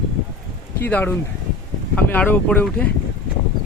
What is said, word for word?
কি দারুণ। আমি আরও উপরে উঠে